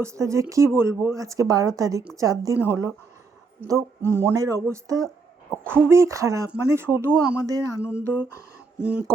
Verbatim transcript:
অবস্থা যে কি বলবো, আজকে বারো তারিখ, চার দিন হলো, তো মনের অবস্থা খুবই খারাপ। মানে শুধু আমাদের আনন্দ